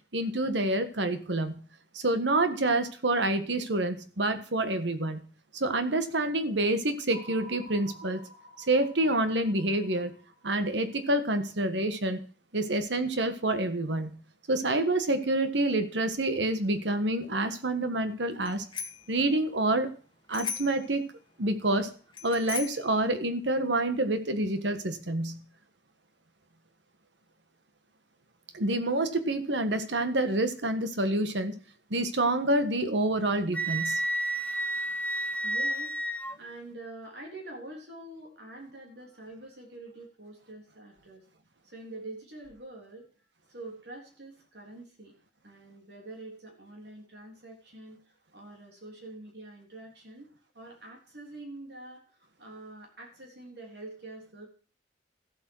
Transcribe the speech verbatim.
into their curriculum. So, not just for I T students, but for everyone. So, understanding basic security principles, safety online behavior, and ethical consideration is essential for everyone. So, cybersecurity literacy is becoming as fundamental as reading or arithmetic because our lives are intertwined with digital systems. The most people understand the risk and the solutions, the stronger the overall defense. Yes, and uh, I did also add that the cybersecurity fosters uh, trust. So in the digital world, so trust is currency, and whether it's an online transaction or a social media interaction or accessing the uh, accessing the healthcare